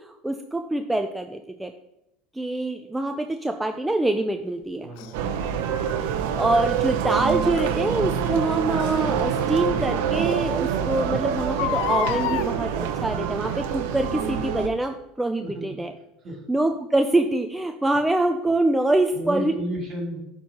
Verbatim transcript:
उसको प्रिपेयर कर लेते थे कि वहाँ पे तो चपाती ना रेडीमेड मिलती है। हुँ, हुँ। और जो दाल जो रहते हैं उसको हम अ, स्टीम करके उसको मतलब वहाँ पे तो ओवन भी बहुत अच्छा रहता है, वहाँ पे कुकर की सीटी बजाना हुँ, प्रोहिबिटेड है। हुँ। नो कुकर सीटी, वहाँ पे हमको नॉइज़ पॉल्यू। Noise pollution